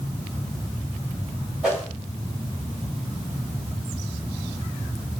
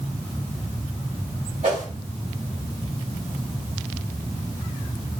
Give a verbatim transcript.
(no speech)